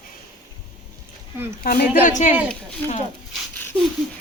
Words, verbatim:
నిద్ర వచ్చేయండి.